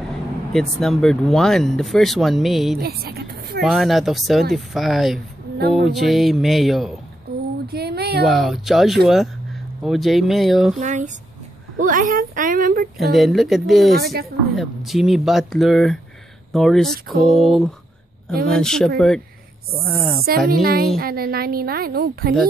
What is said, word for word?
It's numbered one. The first one made. Yes, I got the first one out of seventy-five. O J Mayo. O J Mayo. Wow, Joshua. O J Mayo. Nice. Oh, I have. I remember. Um, and then look at this. Jimmy Butler, Norris Cole, Aman Shepard. Wow, seventy-nine Panini. And a ninety-nine. Oh, Panini.